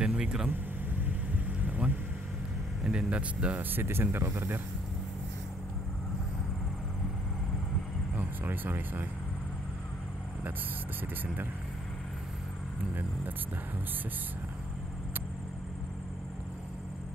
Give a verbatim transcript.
Then Wickham, that one, and then that's the city center over there. Oh, sorry, sorry, sorry. That's the city center, and then that's the houses.